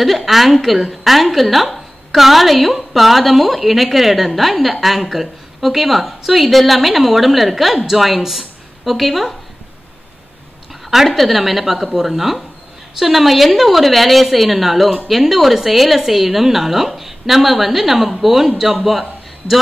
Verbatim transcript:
அது ankle. ankleனா காலையும் பாதமும் இணைக்கிற இடம் தான் இந்த ankle. ஓகேவா? சோ இது எல்லாமே நம்ம உடம்புல இருக்க joints. ஓகேவா? அடுத்து நம்ம என்ன பார்க்க போறோம்னா சோ நம்ம எந்த ஒரு வேலையை செய்யணும்னாலும் எந்த ஒரு செயலை செய்யணும்னாலும் நம்ம வந்து நம்ம bone